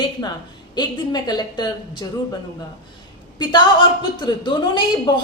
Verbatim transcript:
देखना, एक दिन मैं कलेक्टर जरूर बनूंगा। पिता और पुत्र दोनों ने ही बहुत